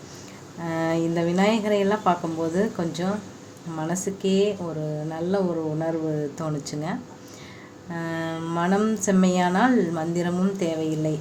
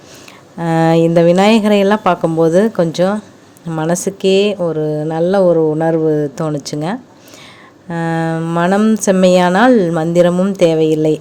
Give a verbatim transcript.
இந்த விநாயகரையெல்லாம் பார்க்கும்போது கொஞ்சம் மனசுக்கே ஒரு நல்ல ஒரு உணர்வு தோணுச்சுங்க. மனம் செம்மையானால் மந்திரமும் தேவையில்லை